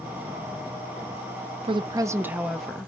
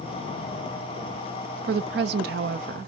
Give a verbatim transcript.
For the present, however,